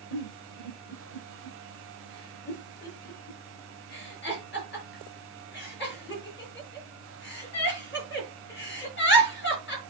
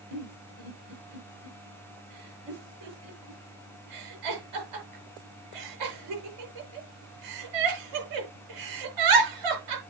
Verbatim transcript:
(no speech)